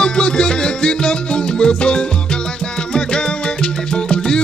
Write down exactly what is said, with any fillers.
Wete neti na mbu mgbebo